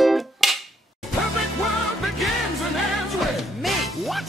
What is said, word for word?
Perfect world begins and ends with me. What?